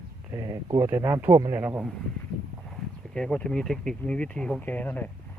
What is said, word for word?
แต่กลัวแต่น้ำท่วมนั่นแหละครับผมแต่แกก็จะมีเทคนิคมีวิธีของแกนั่นแหละ